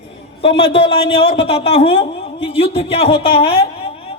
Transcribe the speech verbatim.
तो मैं दो लाइनें और बताता हूं कि युद्ध क्या होता है।